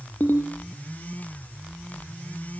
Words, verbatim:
(no speech)